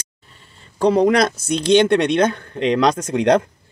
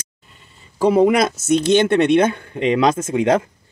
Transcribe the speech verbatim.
Como una siguiente medida eh, más de seguridad,